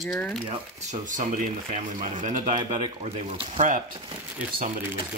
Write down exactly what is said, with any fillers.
Yep, so somebody in the family might have been a diabetic, or they were prepped if somebody was going